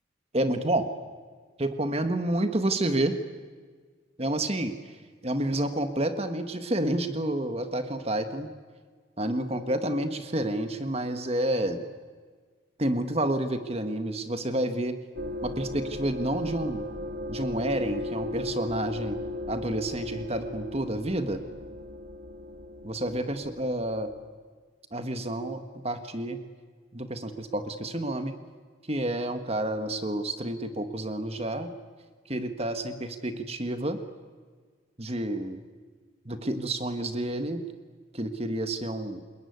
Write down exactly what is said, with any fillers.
É muito bom. Recomendo muito você ver. É uma, assim, é uma visão completamente diferente do Attack on Titan. Anime completamente diferente, mas é tem muito valor em ver aquele anime. Se você vai ver uma perspectiva não de um de um Eren, que é um personagem adolescente irritado com toda a vida, você vai ver a, perso- a- a visão a partir do personagem principal, que eu esqueci o nome, que é um cara nos seus trinta e poucos anos já, que ele tá sem perspectiva de do que dos sonhos dele, que ele queria ser um